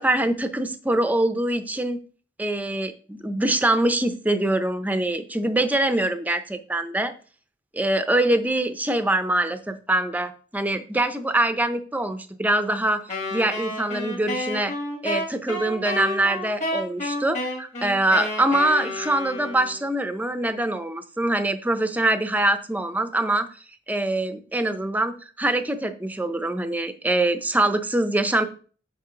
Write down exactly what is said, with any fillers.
Hani takım sporu olduğu için eee, dışlanmış hissediyorum hani çünkü beceremiyorum gerçekten de. Eee, öyle bir şey var maalesef bende. Hani gerçi bu ergenlikte olmuştu. Biraz daha diğer insanların görüşüne eee, takıldığım dönemlerde olmuştu. Eee, ama şu anda da başlanır mı? Neden olmasın? Hani profesyonel bir hayatım olmaz ama eee, en azından hareket etmiş olurum. Hani eee, sağlıksız yaşam